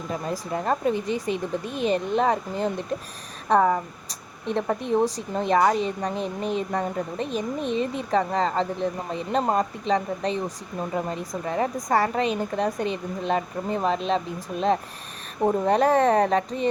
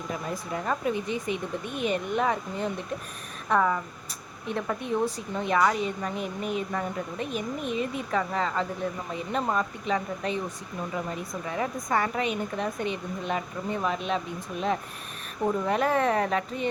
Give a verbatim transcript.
அப்படின்ற மாதிரி சொல்கிறாங்க. அப்புறம் விஜய் சேதுபதி எல்லாருக்குமே வந்துட்டு இதை பற்றி யோசிக்கணும், யார் எழுதினாங்க என்ன எழுதினாங்கன்றத விட என்ன எழுதியிருக்காங்க அதில் நம்ம என்ன மாற்றிக்கலான்றது தான் யோசிக்கணுன்ற மாதிரி சொல்கிறாரு. அது சாண்ட்ரா எனக்கு தான் சரி எதுவும் லெட்டருமே வரல அப்படின்னு சொல்ல, ஒரு வேளை லெட்ரு